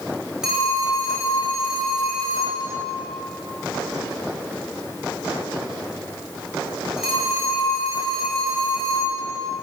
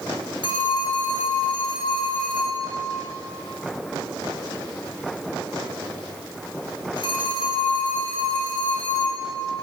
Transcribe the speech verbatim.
(no speech)